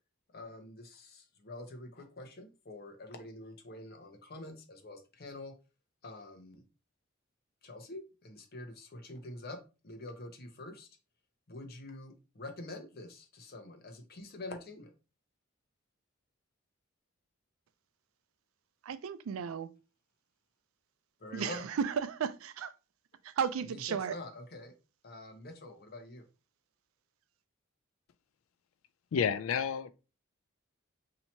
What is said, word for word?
Um, this is a relatively quick question for everybody in the room to weigh in on the comments as well as the panel. Um, Chelsea, in the spirit of switching things up, maybe I'll go to you first. Would you recommend this to someone as a piece of entertainment? I think no. Very well. I'll keep it short. Okay. Uh, Mitchell, what about you? Yeah, no.